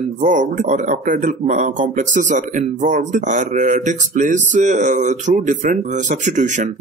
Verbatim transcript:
involved or octahedral uh, complexes are involved are uh, takes place uh, through different uh, substitution.